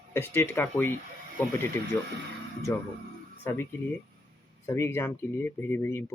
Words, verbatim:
state का कोई competitive job job हो, सभी के लिए, सभी एग्ज़ाम के लिए वेरी वेरी